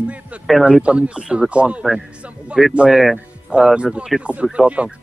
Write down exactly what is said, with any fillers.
ena lepa mislil še za konc, ne. Vedno je uh, na začetku prisoten